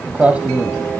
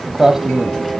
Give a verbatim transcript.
across the room.